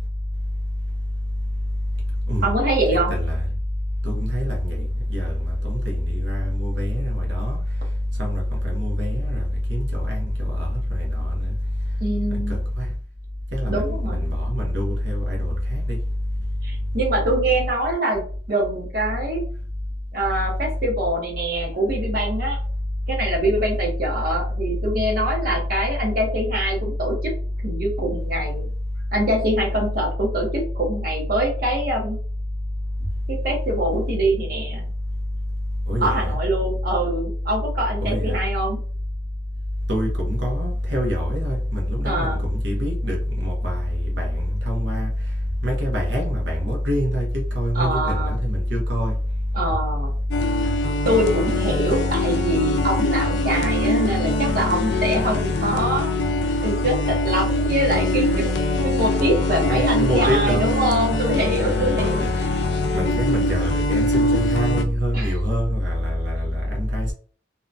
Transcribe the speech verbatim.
Ừm, Ông có thấy vậy thiệt hông? tình là tôi cũng thấy là vậy, giờ mà tốn tiền đi ra mua vé ra ngoài đó, xong rồi còn phải mua vé rồi phải kiếm chỗ ăn, chỗ ở rồi này nọ nữa, nó Ừm. cực quá. Chắc là Đúng mình rồi. mình bỏ mình đu theo idol khác đi. Nhưng mà tôi nghe nói là gần cái, ờ, festival này nè của VPBank á, cái này là VPBank tài trợ, thì tôi nghe nói là cái Anh Trai Say Hi cũng tổ chức hình như cùng ngày, Anh Trai Say Hi concert cũng tổ chức cùng ngày với cái, ưm, cái festival của ti đi này nè. Ủa Ở vậy Hà hả? Nội luôn. Ừ, ông có coi Anh Ủa Trai vậy Say hả? Hi hông? Tôi cũng có theo dõi thôi, mình lúc đó mình Ờ. cũng chỉ biết được một vài bạn thông qua mấy cái bài hát mà bạn post riêng thôi, chứ coi nguyên chương trình đó Ờ. thì mình chưa coi. Ờ. Tôi cũng hiểu, tại vì ông nào trai á nên là chắc là ông sẽ hông có interested lắm với lại cái cái cái mô típ về mấy anh Cái mô típ trai, đó. đúng hông? Tôi hiểu, tôi hiểu. Mình chắc mình chờ được em xê xê hai hơn nhiều hơn là là là là Anh Trai